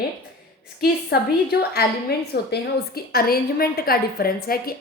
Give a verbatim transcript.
कि सभी जो एलिमेंट्स होते हैं उसकी अरेंजमेंट का डिफरेंस है कि